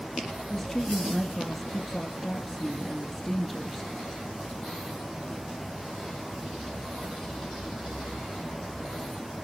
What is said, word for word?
This treatment mud floss keeps off waxing and stingers.